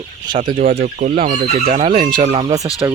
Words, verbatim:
সাথে যোগাযোগ করলে আমাদেরকে জানালে ইনশাআল্লাহ আমরা চেষ্টা